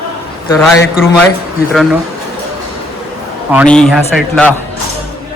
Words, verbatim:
तर हा एक रूम आहे मित्रांनो आणि ह्या साईडला